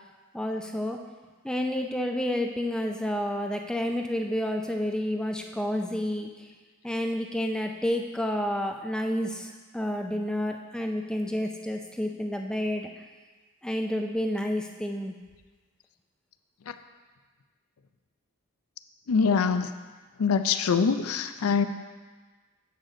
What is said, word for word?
also, and it will be helping us. Uh, the climate will be also very much cozy, and we can uh, take a nice uh, dinner, and we can just uh, sleep in the bed, and it will be a nice thing. Yeah, that's true. And